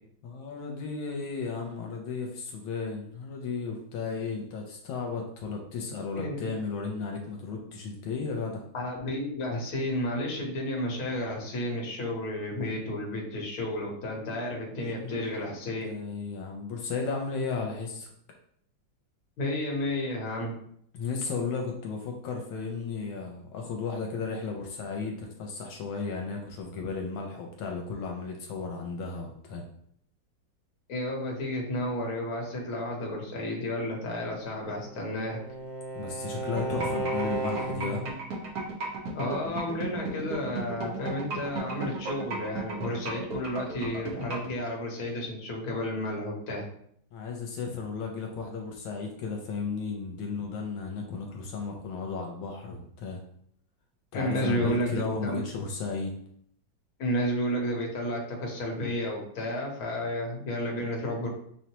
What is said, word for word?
عرضية ايه يا عم؟ عرضية في السودان؟ عرضية وبتاع ايه؟ انت هتستعبط ولا بتسأل ولا إيه بتعمل ولا رن عليك ما تردش؟ انت ايه يا جدع؟ حبيبي حسين، معلش الدنيا مشاغل يا حسين، الشغل بيت والبيت الشغل وبتاع، انت عارف الدنيا بتشغل يا انت حسين. ايه يا عم؟ بورسعيد عاملة ايه على حسك؟ مية مية يا عم. لسه والله كنت بفكر في اني اخد واحدة كده رحلة بورسعيد، اتفسح شوية هناك واشوف جبال الملح وبتاع اللي كله عمال يتصور عندها وبتاع. يابا تيجي تنور يابا، عايز تطلع واحدة بورسعيد؟ يلا تعالى يا صاحبي هستناك. بس شكلها تحفة جبال الملح دي، ها؟ اه عاملينها كده، فاهم انت، عملت شغل يعني بورسعيد كل الوقت الرحلات جاية على بورسعيد عشان تشوف جبل الملح وبتاع. عايز اسافر والله، اجيلك واحدة بورسعيد كده فاهمني، ندين ودنا هناك وناكلوا سمك ونقعدوا على البحر وبتاع. انت عارف الناس انا بقالي بيقول لك كتير اوي ما ده جيتش بورسعيد. الناس بيقول لك ده بيطلع الطاقة السلبية وبتاع، فيلا بينا نروح